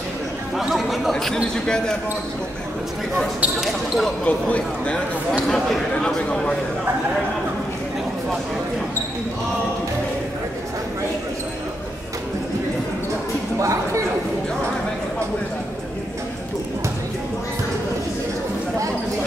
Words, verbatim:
As soon as you grab that ball, just go back. Go up, go quick. Now they're going to walk it. They're not going to walk it out. Wow.